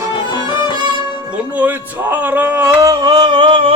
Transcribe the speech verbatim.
কোনো ছাড়া